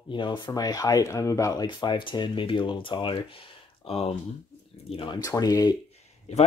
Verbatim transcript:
You know, for my height, I'm about like five ten, maybe a little taller. Um, you know, I'm twenty-eight.